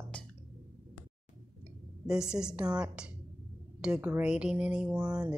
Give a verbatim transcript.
This is not degrading anyone.